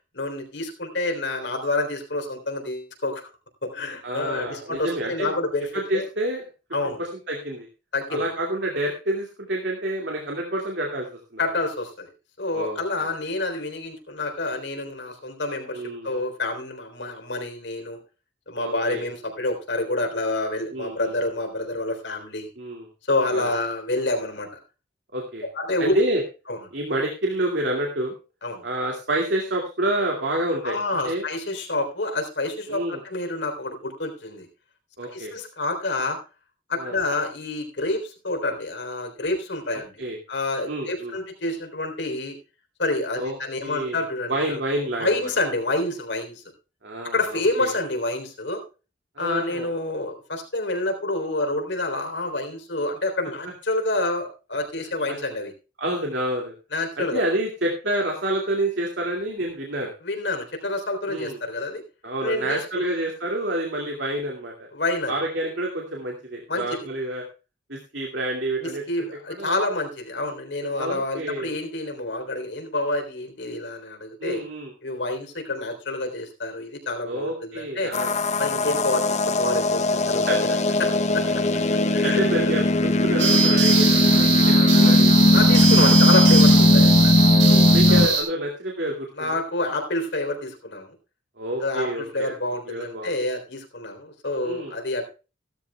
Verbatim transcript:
నువ్వు ని తీసుకుంటే నా నా ద్వారా తీసుకున్నావు సొంతంగా తీసుకోకు. ఆ! ఆ! డిస్కౌంట్ నిజమే. వస్తుంది. అంటే నాకు కూడా ప్రిఫర్ బెనిఫిటే. చేస్తే ఫిఫ్టీ అవును. పర్సెంట్ తగ్గింది. అలా తగ్గింది. కాకుండా డైరెక్ట్‌గా తీసుకుంటే ఏంటంటే మనకి హండ్రెడ్ పర్సెంట్ కట్టాల్సొస్తుందక్కడ. కట్టాల్సొస్తది. సో, అలా ఓకే. నేనది వినియోగించుకున్నాక నేను నా సొంత మెంబర్‌షిప్‌తో హ్మ్. ఫ్యామిలీని మా అమ్మ అమ్మని, నేను, మా భార్య ఓకే. మేము సెపరేట్‌గా ఒకసారి కూడా అట్లా వెళ్ మా హ్మ్. బ్రదర్, మా బ్రదర్ వాళ్ళ ఫ్యామిలీ. హ్మ్. సో, అలా ఆ! వెళ్ళామనమాట. ఓకే. అంటే అయితే ఊటి అవును. ఈ మడికేరిలో మీరన్నట్టు అవును. ఆహ్, స్పైసెస్ షాప్స్ కూడా బాగా ఆ! ఉంటాయి. అంటే స్పైసెస్ షాపు. ఆ స్పైసెస్ షాప్ హ్మ్. అంటే మీరు నాకొకటి గుర్తొచ్చింది. ఓకే. స్పైసెస్ కాక అక్కడ ఆ! ఈ గ్రేప్స్ తోటండి. ఆహ్, గ్రేప్స్ ఉంటాయండి. ఓకే. ఆహ్, హ్మ్. గ్రేప్స్ హ్మ్. నుండి చేసినటువంటి సారీ అది ఓకే. దాన్నేమంటారు చూడండి. Wine wine wines లాగనమాట. అండి. Wines, wines. ఆ! అక్కడ ఓకే. ఫేమస్ అండి వైన్స్. ఆహ్, ఆహా! నేను ఫస్ట్ టైమ్ వెళ్ళినప్పుడు ఆ రోడ్ మీద అలా వైన్స్ అంటే అక్కడ నేచురల్‌గా ఆహ్, చేసే వైన్స్ అండి అవి. అవునవును. అంటే నేచురల్‌గా. అది చెట్ల రసాలతోని చేస్తారని నేను విన్నాను. విన్నాను. చెట్ల రసాలతోనే హ్మ్. చేస్తారు గదా! అది. అవును. నేను జస్ట్ నేచురల్‌గా చేస్తారు. అది మళ్ళీ వైన్ అన్నమాట. వైన్ అది. ఆరోగ్యానికి కూడా కొంచెం మంచిదే. మంచిది. నార్మల్‌గా విస్కీ, బ్రాండీ విస్కీ వీటన్నిటికంటే కూడా చాలా మంచిది. అవును. నేను అలా ఓకే. వెళ్ళినప్పుడు ఏంటి నేను మా బావకి అడిగా, "ఏంది బావ ఇది ఏంటిది ఇలా" అని అడిగితే, హ్మ్. హ్మ్. "ఇవి వైన్స్ ఇక్కడ నేచురల్‌గా చేస్తారు. ఇది చాలా ఓకే. బావుంటుందంటే" ఆ! "మరి ఇంకేంటి బావ తీసుకో బావ రేపు భవిష్యత్తు జరుగుతది." అయితే మరి మీరప్పుడు కొనుక్కున్నారా? అందులో లేకుండా విస్కీ షాప్‌లో గాని? ఆ! తీసుకున్నామండి. చాలా ఫ్లేవర్స్ ఉంటాయక్కడ. హ్మ్. మీకు ఆ! అందులో నచ్చిన ఫ్లేవర్ గుర్తుందా? నాకు ఆపిల్ ఫ్లేవర్ తీసుకున్నాము. So, okay. Apple okay. Flavour apple flavour బావుంటుందంటే బావుంది. అది తీసుకున్నాము. సో, హ్మ్. అది